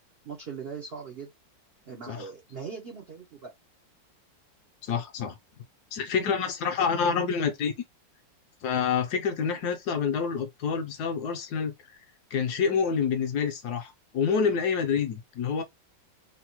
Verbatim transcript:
الماتش اللي جاي صعب جدا. مع ما هي دي متعته بقى. صح صح. بس الفكره انا الصراحه انا راجل مدريدي، ففكره ان احنا نطلع من دوري الابطال بسبب ارسنال كان شيء مؤلم بالنسبه لي الصراحه، ومؤلم لاي مدريدي اللي هو